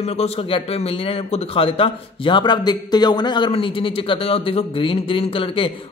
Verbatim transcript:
मेरे को उसका गेटवे मिल नहीं रहा है, आपको दिखा देता। यहाँ पर आप देखते जाओगे ना, अगर मैं नीचे नीचे करता जाऊँ देखो ग्रीन ग्रीन कलर के